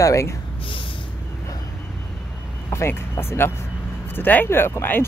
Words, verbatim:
going. I think that's enough for today. Look, I've got my angel